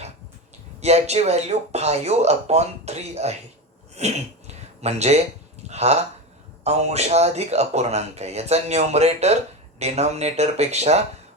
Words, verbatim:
याची value five upon three आहे. म्हणजे हा अंशाधिक अपूर्णांक आहे. याचा न्यूमरेटर डिनॉमिनेटरपेक्षा